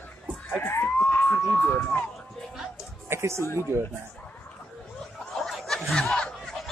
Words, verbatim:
I can see you doing that. I can see you doing that.